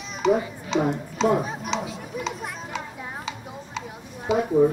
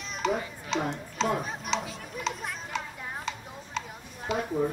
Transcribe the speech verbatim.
Left, flank, march. Backward.